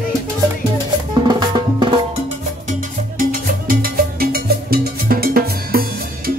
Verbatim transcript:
(no speech)